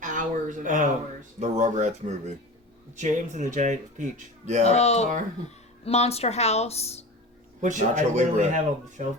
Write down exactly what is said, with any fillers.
hours and uh, hours. The Rugrats movie. James and the Giant Peach. Yeah. Oh, Monster House. Which Nacho I literally Libre. have on the shelf